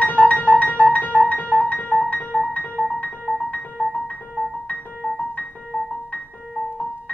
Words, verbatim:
(no speech)